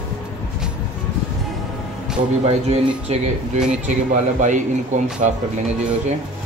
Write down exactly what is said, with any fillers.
तो अभी भाई जो ये नीचे के जो ये नीचे के बाल है भाई, इनको हम साफ़ कर लेंगे जीरो से।